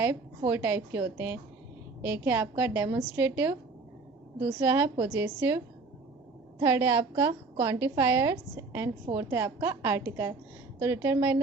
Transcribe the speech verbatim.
Type four type के होते हैं। एक है आपका डेमोन्स्ट्रेटिव, दूसरा है पोजेसिव, थर्ड है आपका क्वांटिफायर्स एंड फोर्थ है आपका आर्टिकल। तो डिटरमाइनर